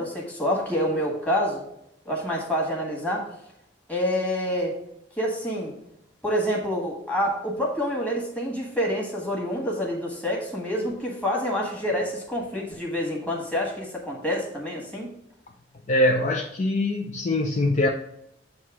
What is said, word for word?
sexual, que é o meu caso, eu acho mais fácil de analisar, é que assim, por exemplo, a, o próprio homem e mulher, eles têm diferenças oriundas ali do sexo mesmo, que fazem, eu acho, gerar esses conflitos de vez em quando. Você acha que isso acontece também assim? É, eu acho que sim, sim, tem